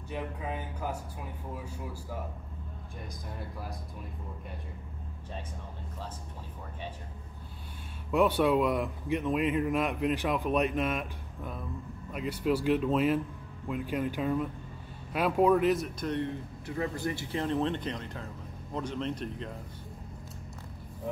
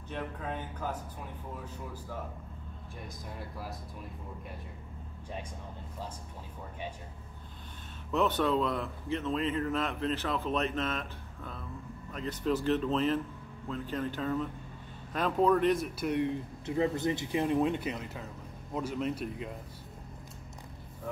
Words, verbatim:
Joe Crane, class of twenty-four, shortstop. Jay Stoner, class of twenty-four, catcher. Jackson Holman, class of twenty-four, catcher. Well, so uh, getting the win here tonight, finish off a late night. Um, I guess it feels good to win, win the county tournament. How important is it to, to represent your county and win the county tournament? What does it mean to you guys?